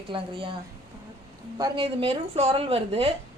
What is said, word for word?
கேட்கலாங்கிறியா பாருங்கள், இது maroon floral வருது.